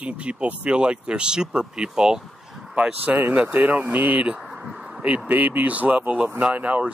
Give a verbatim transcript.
making people feel like they're super people by saying that they don't need a baby's level of nine hours